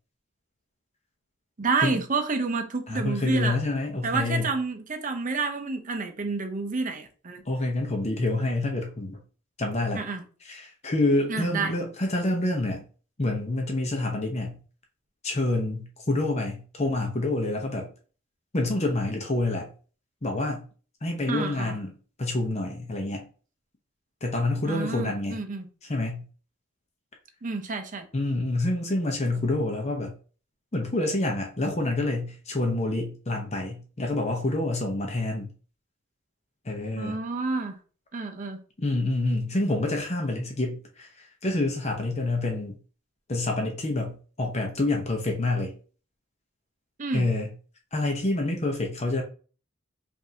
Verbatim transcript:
ได้คุณเพราะว่าเคยดูมาทุก อ่า The คุณเคย Movie ละดูแล้วใช่ไหมโอเคแต่ว่าแค่จำแค่จำไม่ได้ว่ามันอันไหนเป็น The Movie ไหนอ่ะอ่ะโอเคงั้นผมดีเทลให้ถ้าเกิดคุณจำได้ละอ่ะอ่ะคืออ่ะได้เริ่มเริ่มถ้าจะเริ่มเรื่องเนี่ยเหมือนมันจะมีสถาปนิกเนี่ยเชิญคูโดไปโทรมาหาคูโดเลยแล้วก็แบบเหมือนส่งจดหมายหรือโทรเลยแหละบอกว่าให้ไปอ่าอ่าร่วมงานประชุมหน่อยอะไรเงี้ยแต่ตอนนั้นคูโดอ่าเป็นโคนันไงอืมอืมใช่ไหม อืมใช่ใช่อืมอืมซึ่งซึ่งมาเชิญคูโดแล้วก็แบบเหมือนพูดอะไรสักอย่างอ่ะแล้วคนนั้นก็เลยชวนโมริลานไปแล้วก็บอกว่าคูโดส่งมาแทนเอ๋อเออเอออืมอืมอืมซึ่งผมก็จะข้ามไปเลยสกิปก็คือสถาปนิกตัวเนี้ยเป็นเป็นสถาปนิกที่แบบออกแบบทุกอย่างเพอร์เฟกต์มากเลยเอออืมอะไรที่มันไม่เพอร์เฟกต์เขาจะ